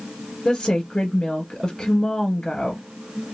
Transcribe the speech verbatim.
The Sacred Milk of Kumongo.